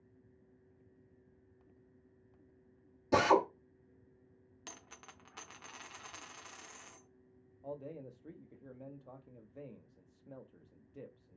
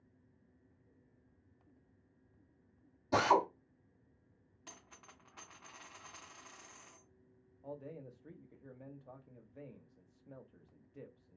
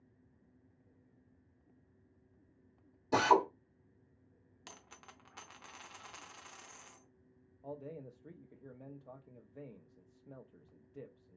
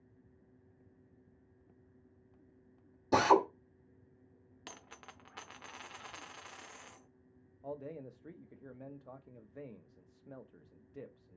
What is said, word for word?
All day in the street you could hear men talking of veins and smelters and dips and